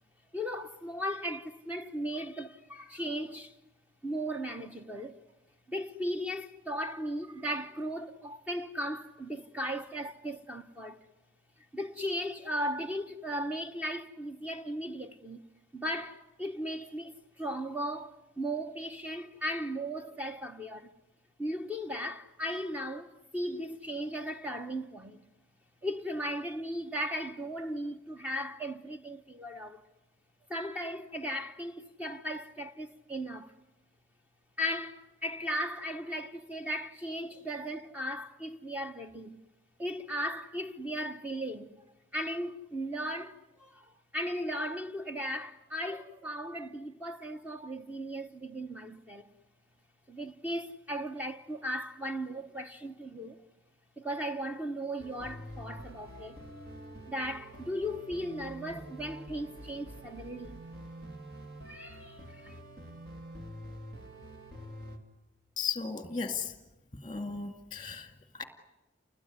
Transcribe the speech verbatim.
You know, small adjustments made the change more manageable. The experience taught me that growth often comes disguised as discomfort. The change uh, didn't uh, make life easier immediately, but it makes me stronger, more patient, and more self aware. Looking back, I now see this change as a turning point. It reminded me that I don't need to have everything figured out. Sometimes adapting step by step is enough. And at last, I would like to say that change doesn't ask if we are ready. It asks if we are willing. And in learn and in learning to adapt, I found a deeper sense of resilience within myself. So with this, I would like to ask one more question to you because I want to know your thoughts about it. That do you feel nervous when things change suddenly? So yes, uh,